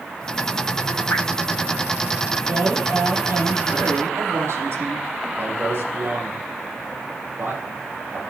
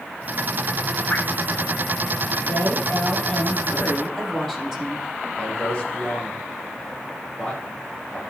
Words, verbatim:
K L M three of Washington. And it goes beyond what?